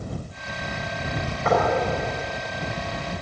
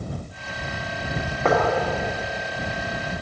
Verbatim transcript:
(no speech)